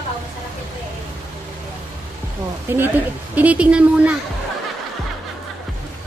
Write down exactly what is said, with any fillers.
Masarap ito eh. Oh, tinitig tinitingnan muna.